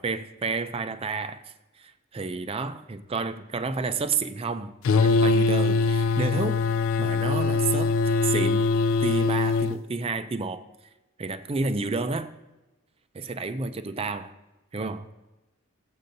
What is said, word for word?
Ver- verify data thì đó thì con con đó phải là shop xịn không, phải là bao nhiêu đơn. Nếu mà nó là shop xịn tier ba, tier một, tier hai, tier một thì là có nghĩa là nhiều đơn á, thì sẽ đẩy qua cho tụi tao, hiểu không?